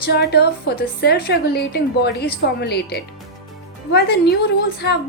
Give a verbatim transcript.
charter for the self-regulating bodies formulated. While the new rules have